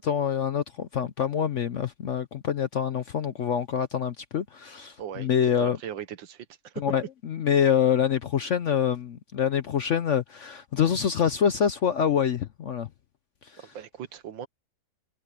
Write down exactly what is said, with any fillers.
attend un autre, enfin pas moi, mais ma, ma compagne attend un enfant, donc on va encore attendre un petit peu. Ouais, mais c'est pas la priorité tout de suite. Ouais, mais euh, l'année prochaine, euh, l'année prochaine, euh, de toute façon, ce sera soit ça, soit Hawaï. Voilà. Ah bah écoute, au moins.